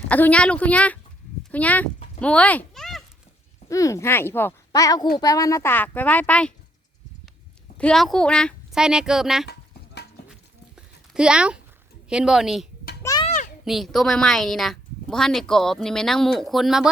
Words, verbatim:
เอาทุญาลูกทุญาทุญาหมูเอ้ยอืมหายพอไปเอาขู่ไปวันมาตากไปไหว้ไปถือเอาขู่นะใส่ในเกิบนะถือเอาเห็นบ่นี่นี่ตัวใหม่ๆนี่นะบ้านในกรอบนี่แม่นั่งหมูคนมาเบิ้